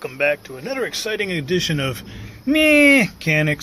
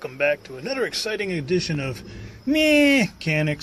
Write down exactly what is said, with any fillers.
Welcome back to another exciting edition of Mechanics.